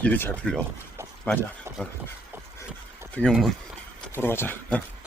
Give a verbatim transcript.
일이 잘 풀려. 맞아. 어. 등용문 보러 가자. 어.